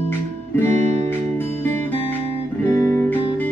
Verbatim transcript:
(no speech)